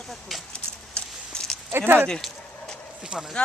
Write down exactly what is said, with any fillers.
Это... Степанович.